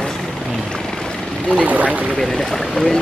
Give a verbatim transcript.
Ini nih orang beda-beda.